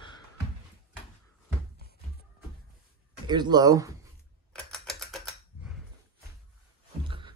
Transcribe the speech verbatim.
Here's low.